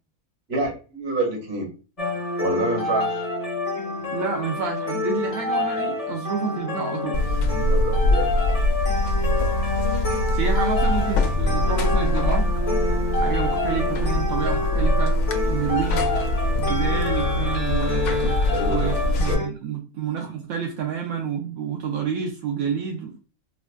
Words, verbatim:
يعني يبقى الاثنين ولا ده ما ينفعش؟ لا ما ينفعش، حدد لي حاجة وأنا إيه أظروفك البتاع على طول. سياحة مثلا ممكن تروح مثلا الدنمارك، حاجة مختلفة فيها طبيعة مختلفة، النرويج، جبال ومناخ مختلف تماما وتضاريس وجليد.